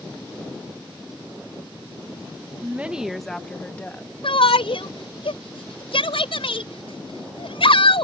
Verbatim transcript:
Many years after her death. Who are you? Get, get away from me! No!